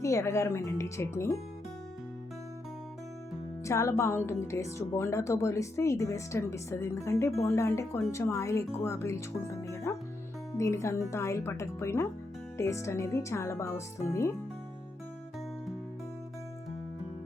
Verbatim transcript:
ఇది ఎర్రగారమేనండి చట్నీ. చాలా బాగుంటుంది టేస్ట్. బోండాతో పోలిస్తే ఇది బెస్ట్ అనిపిస్తుంది, ఎందుకంటే బోండా అంటే కొంచెం ఆయిల్ ఎక్కువ పీల్చుకుంటుంది కదా, దీనికి అంత ఆయిల్ పట్టకపోయినా టేస్ట్ అనేది చాలా బాగా వస్తుంది.